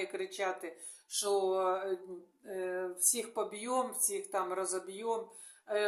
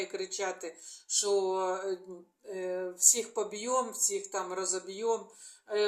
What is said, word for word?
кричати, що всіх поб'ємо, всіх там розоб'ємо.